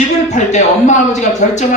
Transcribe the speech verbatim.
집을 팔 때 엄마 아버지가 결정한